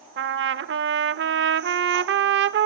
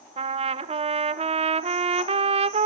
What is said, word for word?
(no speech)